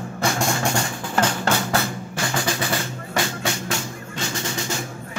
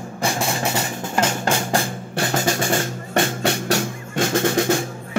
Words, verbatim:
(no speech)